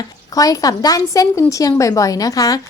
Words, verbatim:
คอยกลับด้านเส้นกุนเชียงบ่อยๆนะคะ